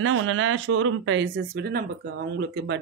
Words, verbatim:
ஏன்னா ஒன்றுனா showroom prices விட நமக்கு அவங்களுக்கு பட்